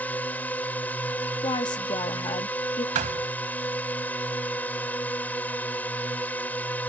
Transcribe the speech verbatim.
Twice Galahad. It